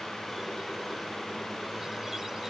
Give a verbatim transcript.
(no speech)